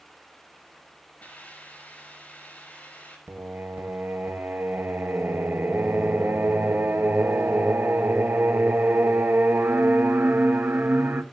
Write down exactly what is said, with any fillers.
(no speech)